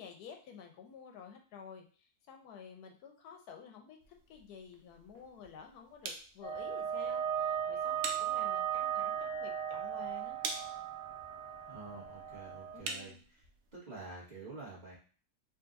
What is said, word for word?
Giày dép thì mình cũng mua rồi hết rồi, xong rồi mình cứ khó xử là hổng biết thích cái gì, rồi mua rồi lỡ hổng có được vừa ý thì sao? Rồi xong nó cũng làm mình căng thẳng trong việc chọn quà nữa. Ờ, ô kê, ô kê. Ừm. Tức là, kiểu là, bạn